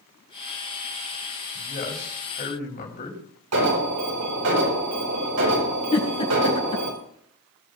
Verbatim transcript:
Yes, I remember.